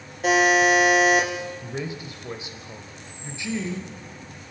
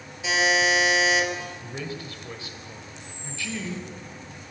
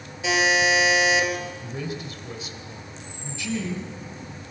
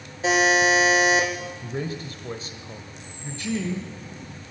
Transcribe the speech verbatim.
Raised his voice and called, "Eugene!"